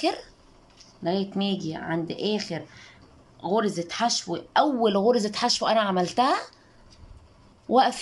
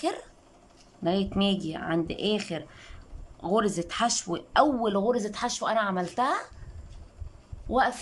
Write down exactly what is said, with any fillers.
الاخر لغايه ما اجي عند اخر غرزه حشو، اول غرزه حشو انا عملتها واقفه